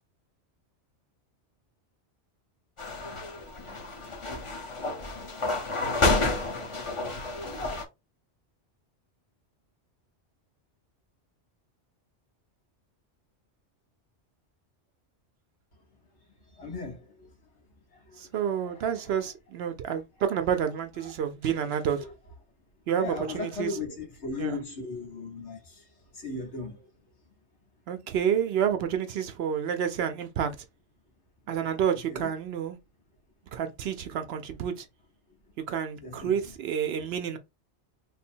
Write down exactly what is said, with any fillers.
I'm here. So that's just you know I'm talking about the advantages of being an adult. You have Yeah, I was actually opportunities. waiting for Yeah. you to like say you're done. Okay, you have opportunities for legacy and impact. As an adult, you Yeah, can you know you can teach, you can contribute, you can create definitely. a, a meaning